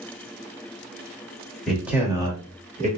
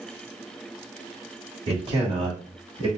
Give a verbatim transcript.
It cannot. It